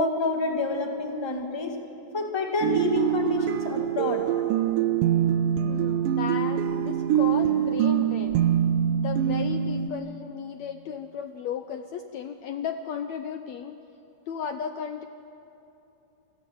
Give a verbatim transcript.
overcrowded developing countries for better living conditions abroad. Hmm, that this caused brain drain. The very people needed to improve local system end up contributing to other countries.